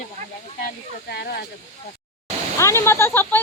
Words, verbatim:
अनि म त सबै